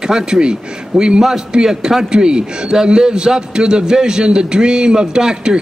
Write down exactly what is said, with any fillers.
country. We must be a country that lives up to the vision, the dream of Doctor